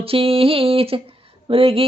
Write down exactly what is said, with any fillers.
चीज मृगी